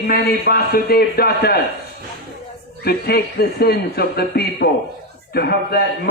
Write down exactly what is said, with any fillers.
many Vasudev daughters to take the sins of the people, to have that